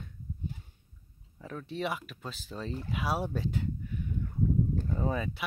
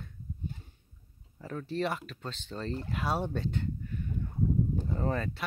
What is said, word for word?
I don't eat octopus though, I eat halibut. I don't want to touch